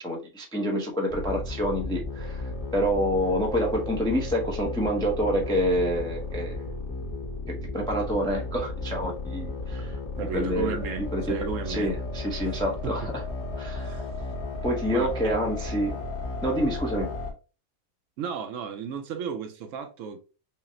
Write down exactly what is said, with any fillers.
diciamo, di spingermi su quelle preparazioni lì. Però no, poi da quel punto di vista, ecco, sono più mangiatore che, che, che preparatore, ecco, diciamo, di, di quelle, come me, di quelle sì, come sì, me. sì, sì, esatto. Poi ti dirò che anzi... No, dimmi, scusami. No, no, non sapevo questo fatto